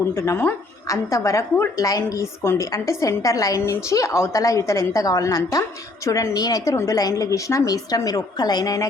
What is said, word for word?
ఉంటున్నామో అంతవరకు లైన్ గీసుకోండి. అంటే centre line నుంచి అవతల యువతల ఎంత కావాలని అంత చూడండి. నేనైతే రెండు లైన్లు గీసిన, మీ ఇష్టం, మీరు ఒక్క లైన్ అయినా